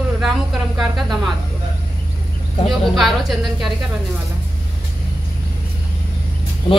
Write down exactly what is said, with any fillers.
रामू कर्मकार का दामाद जो बोकारो चंदन क्यारी का रहने वाला।